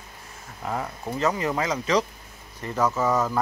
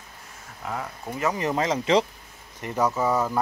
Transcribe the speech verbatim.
Đó, cũng giống như mấy lần trước thì đợt này